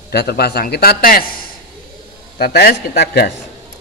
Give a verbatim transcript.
Sudah terpasang, kita tes kita tes kita gas.